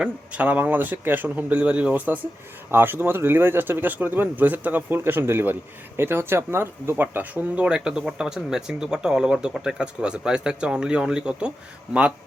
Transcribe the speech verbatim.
সারা বাংলাদেশে cash on home ডেলিভারির ব্যবস্থা আছে। আর শুধুমাত্র ডেলিভারি চার্জটা বিকাশ করে দেবেন, ড্রেসের টাকা ফুল ক্যাশ অন ডেলিভারি। এটা হচ্ছে আপনার দোপাট্টা, সুন্দর একটা দোপাট্টা পাচ্ছেন, ম্যাচিং দোপাট্টা, অল ওভার দোপাট্টায় কাজ করা আছে। প্রাইস থাকছে অনলি অনলি কত, মাত্র